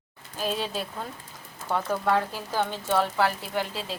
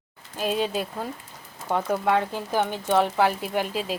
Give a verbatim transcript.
এই যে দেখুন কতবার কিন্তু আমি জল পাল্টি পাল্টি